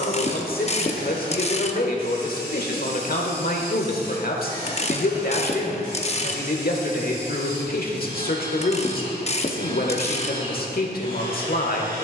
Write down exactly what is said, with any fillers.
Because he is irate or suspicious on account of my illness, perhaps, and he'll dash in, as he did yesterday through patience, search the rooms, see whether she hasn't escaped him on the sly.